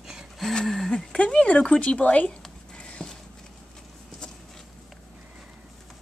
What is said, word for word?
Come here, little coochie boy.